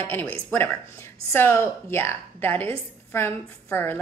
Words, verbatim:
anyways, whatever. So yeah, that is from Furla.